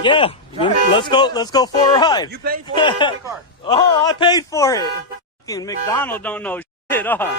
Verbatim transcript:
Yeah, let's go. Let's go for a ride. You paid for it? Oh, I paid for it. Fucking McDonald don't know shit, huh?